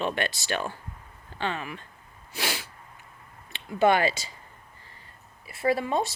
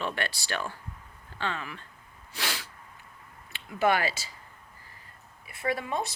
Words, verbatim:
little bit still. Um, but for the most